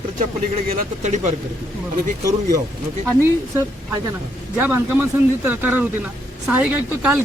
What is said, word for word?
पलीकडे गेला तर तडीपार करते आणि ते करून घेऊ आपण. ओके. आणि सर ऐका ना, ज्या बांधकामासंबंधी तक्रार होती ना, सहाय्यक आयुक्त काल